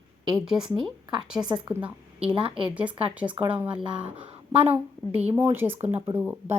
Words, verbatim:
ఎడ్జెస్ని cut చేసేసుకుందాం. ఇలా edges cut చేసుకోవడం వల్ల మనం డీమోల్డ్ చేసుకున్నప్పుడు